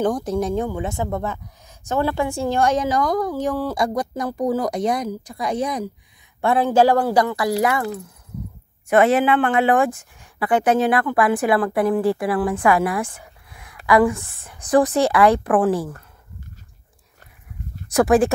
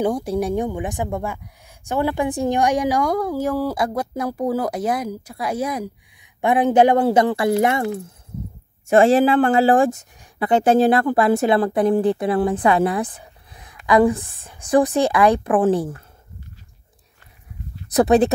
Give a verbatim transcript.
No, tingnan nyo mula sa baba. So kung napansin nyo, ayan o, yung agwat ng puno, ayan. Tsaka ayan, parang dalawang dangkal lang. So ayan na mga lods, nakita nyo na kung paano sila magtanim dito ng mansanas. Ang susi ay pruning. So pwede